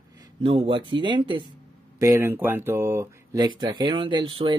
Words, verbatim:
No hubo accidentes, pero en cuanto la extrajeron del suelo,